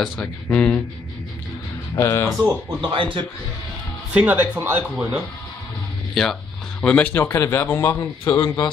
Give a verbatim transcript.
Dreck. Hm. Äh, Ach so, und noch ein Tipp. Finger weg vom Alkohol, ne? Ja. Und wir möchten ja auch keine Werbung machen für irgendwas.